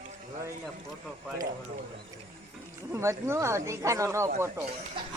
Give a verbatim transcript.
photo પાડે મજનુ દેખાનો નો photo